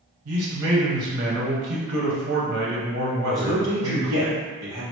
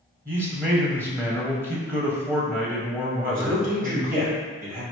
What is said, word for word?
Yeast made in this manner will keep good a fortnight in warm Well, weather no danger and cool. yet. It